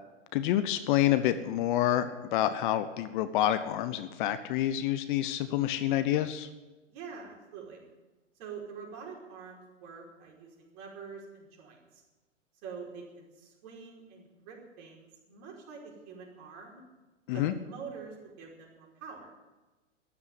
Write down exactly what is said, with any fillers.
Could you explain a bit more about how the robotic arms in factories use these simple machine ideas? Yeah, absolutely. So the robotic arms work by using levers and joints. So they can swing and grip things much like a human arm, but the Hmm. motors will give them more power.